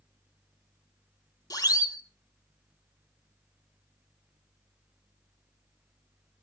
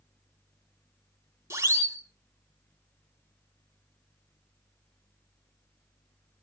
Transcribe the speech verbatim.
(no speech)